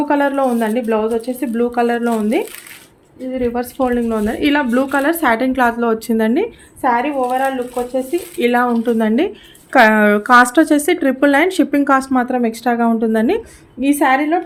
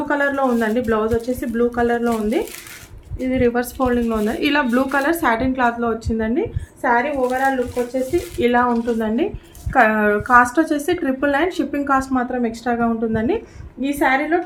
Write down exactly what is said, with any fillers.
Blue కలర్లో ఉందండి. Blouse వచ్చేసి బ్లూ కలర్లో ఉంది. ఇది రివర్స్ ఫోల్డింగ్లో ఉంది. ఇలా బ్లూ కలర్ సాటిన్ క్లాత్లో వచ్చిందండి. శారీ ఓవరాల్ లుక్ వచ్చేసి ఇలా ఉంటుందండి. కాస్ట్ వచ్చేసి ట్రిపుల్ నైన్, షిప్పింగ్ కాస్ట్ మాత్రం ఎక్స్ట్రాగా ఉంటుందండి. ఈ శారీలో